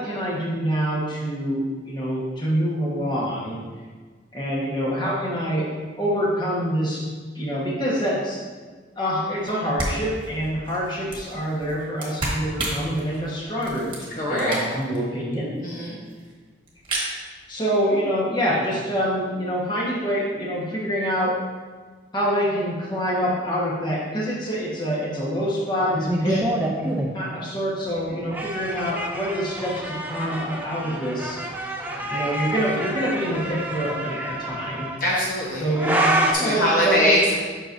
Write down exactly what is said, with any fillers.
can I do now to, you know, to move along? And, you know, how can I overcome this, you know, because that's, uh, it's a hardship, and hardships are there for us to overcome to make us stronger, in my Correct. humble opinion. Hmm. So, you know, yeah, just, um, you know, finding way, you know, figuring out how they can climb up out of that, because it's a, it's a, it's a low spot, it's a pit Trasmettiamo da più kind of sort. So, you know, figuring out what are the steps to climb up out of this. You know, you're gonna, you're gonna be in the pit for a, a time. Absolutely. So, you know, Between so, you know, holidays.